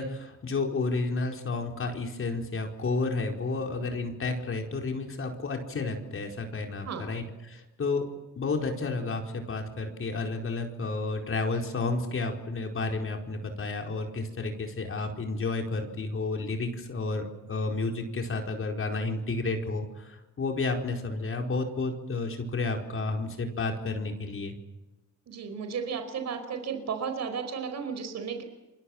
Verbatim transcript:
जो original song का essence या कोर है वो अगर इंटैक्ट रहे तो रिमिक्स आपको अच्छे लगते हैं, ऐसा कहना है आपका, हाँ। राइट? तो बहुत अच्छा लगा आपसे बात करके, अलग-अलग अ, ट्रैवल सॉन्ग्स के आपने बारे में आपने बताया और किस तरीके से आप एन्जॉय करती हो लिरिक्स और अ, म्यूज़िक के साथ अगर गाना इंटीग्रेट हो, वो भी आपने समझाया। बहुत-बहुत शुक्रिया आपका हमसे बात करने के लिए। जी, मुझे भी आपसे बात करके बहुत ज़्यादा अच्छा लगा। मुझे सुनने के